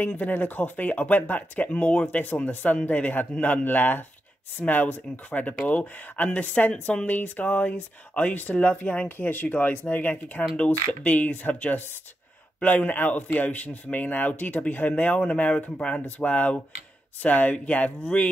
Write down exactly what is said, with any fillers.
vanilla coffee. I went back to get more of this on the Sunday. They had none left. Smells incredible. And the scents on these guys, I used to love Yankee, as you guys know, Yankee candles, but these have just blown out of the ocean for me now. D W Home, they are an American brand as well. So, yeah, really